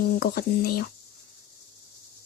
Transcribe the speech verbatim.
것 같네요.